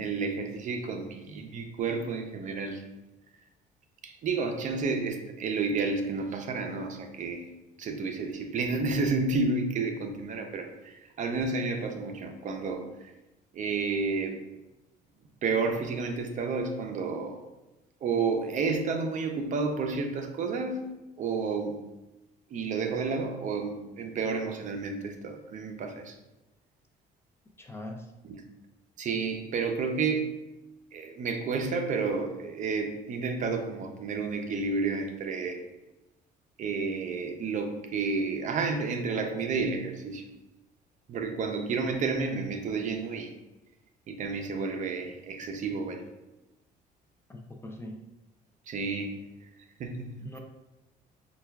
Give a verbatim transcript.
el ejercicio y con mi, mi cuerpo en general. Digo, chance, es, lo ideal es que no pasara, ¿no? O sea, que se tuviese disciplina en ese sentido y que se continuara, pero al menos a mí me pasa mucho. Cuando eh, peor físicamente he estado es cuando o he estado muy ocupado por ciertas cosas o, y lo dejo de lado, o peor emocionalmente he estado. A mí me pasa eso. Chavas. Sí, pero creo que me cuesta, pero he intentado como tener un equilibrio entre eh, lo que... Ajá, entre, entre la comida y el ejercicio. Porque cuando quiero meterme, me meto de lleno y, y también se vuelve excesivo, ¿vale? ¿A poco sí? Sí. No.